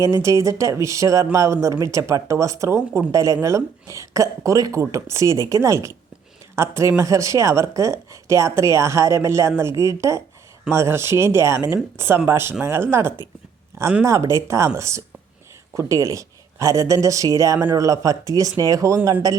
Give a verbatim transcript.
ഇങ്ങനെ ചെയ്തിട്ട് വിശ്വകർമാവ് നിർമ്മിച്ച പട്ടുവസ്ത്രവും കുണ്ടലങ്ങളും കുറിക്കൂട്ടും സീതയ്ക്ക് നൽകി. അത്രി മഹർഷി അവർക്ക് രാത്രി ആഹാരമെല്ലാം നൽകിയിട്ട് മഹർഷിയും രാമനും സംഭാഷണങ്ങൾ നടത്തി. അന്ന് അവിടെ താമസിച്ചു. കുട്ടികളെ, ഭരതൻ്റെ ശ്രീരാമനുള്ള ഭക്തിയും സ്നേഹവും കണ്ടല്ലോ.